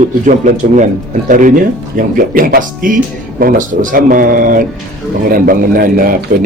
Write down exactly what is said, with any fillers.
Tujuan pelancongan antaranya yang yang pasti bangunan Sultan Samad, bangunan-bangunan apa